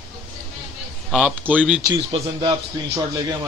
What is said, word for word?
आप कोई भी चीज़ पसंद है आप स्क्रीनशॉट लेके